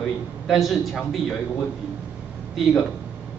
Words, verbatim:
可以，但是墙壁有一个问题，第一个，